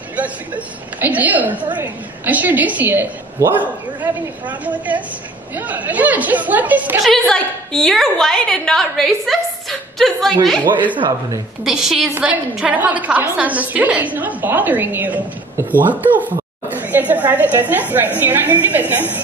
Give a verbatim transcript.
You guys see this? I do. I sure do see it. What? Oh, you're having a problem with this? Yeah, yeah, just let this go. She's like, you're white and not racist? Just like Wait, me? What is happening? The, she's like I'm trying to call the cops on the, the student. He's not bothering you. What the fuck? It's a private business, right? So you're not here to do business.